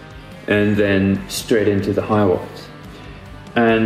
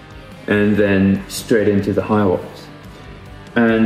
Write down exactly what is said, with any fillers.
and then straight into the highlights. And